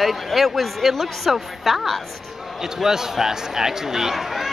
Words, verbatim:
It, it was, it looked so fast. It was fast, actually.